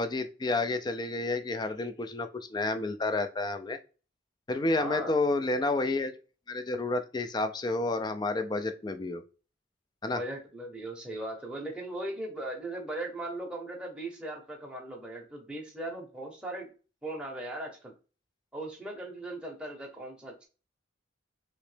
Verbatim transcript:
Technology इतनी आगे चली गई है कि हर दिन कुछ ना कुछ नया मिलता रहता है हमें। फिर भी हमें तो हाँ। लेना वही है जो हमारे जरूरत के हिसाब से हो और हमारे बजट में भी हो। है ना? बजट में भी हो, सही बात है वो, लेकिन वही कि ब- जैसे बजट मान लो कम रहता है, बीस हजार रुपये का मान लो बजट, तो बीस हजार में बहुत सारे फोन आ गए यार आजकल, और उसमें कंफ्यूजन चलता रहता है कौन सा अच्छा।